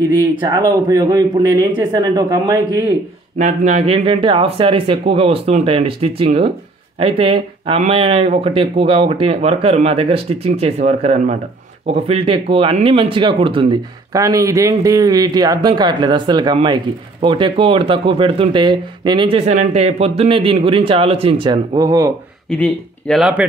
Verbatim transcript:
ఇది చాలా ఉపయోగం. ఇప్పుడు నేను ఏం చేశానంటే ఒక అమ్మాయికి నాకు నాకేంటంటే హాఫ్ శారీస్ ఎక్కువగా వస్తూ ఉంటాయండి స్టిచ్చింగ్. అయితే ఆ అమ్మాయి ఒకటి ఎక్కువగా ఒకటి వర్కర్ మా దగ్గర స్టిచ్చింగ్ చేసే వర్కర్ అనమాట. ఒక ఫిల్ట్ ఎక్కువ అన్నీ మంచిగా కుడుతుంది, కానీ ఇదేంటి వీటి అర్థం కావట్లేదు అసలు అమ్మాయికి. ఒకటి ఎక్కువ ఒకటి తక్కువ పెడుతుంటే నేనేం చేశానంటే పొద్దున్నే దీని గురించి ఆలోచించాను. ఓహో ఇది ఎలా పె